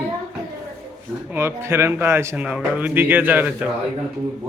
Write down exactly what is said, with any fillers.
ও ফ্রেমটা আসে না, ওইদিকে যাবে তো।